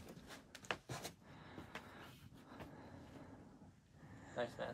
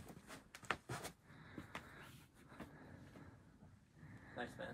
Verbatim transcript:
Nice, man.